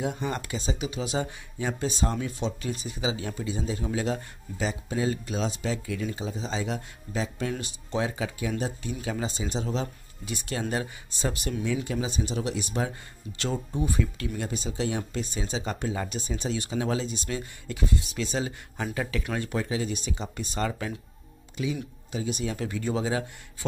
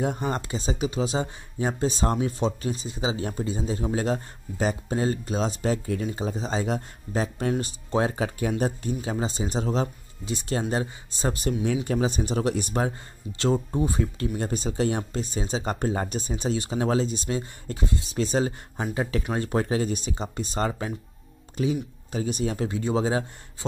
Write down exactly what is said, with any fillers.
हाँ आप कह सकते हो थोड़ा सा यहाँ पे Xiaomi फोर्टीन सीरीज की तरह यहाँ पे डिज़ाइन देखने को मिलेगा। Back panel glass back gradient colour के साथ आएगा। बैक पैनल स्क्वायर कट के अंदर तीन कैमरा सेंसर होगा, जिसके अंदर सबसे मेन कैमरा सेंसर होगा इस बार जो टू फिफ्टी मेगापिक्सल का यहाँ पे सेंसर काफ़ी लार्जेस्ट सेंसर यूज़ करने वाला है, जिसमें एक स्पेशल हंटर टेक्नोलॉजी प्रोवाइड करेगा, जिससे काफ़ी शार्प एंड क्लीन तरीके से यहाँ पे वीडियो वगैरह